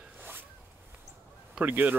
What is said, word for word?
Pretty good, right?